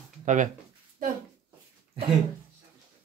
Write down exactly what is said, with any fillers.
Tabii. Tamam.